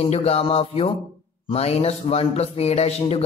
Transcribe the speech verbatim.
into gamma of u minus one plus v dash into